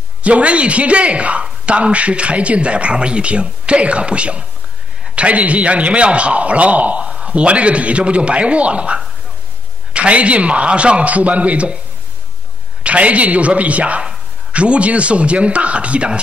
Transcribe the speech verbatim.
有人一提这个，当时柴进在旁边一听，这可不行。柴进心想，你们要跑了，我这个底这不就白握了吗？柴进马上出班跪奏。柴进就说：陛下，如今宋江大敌当前，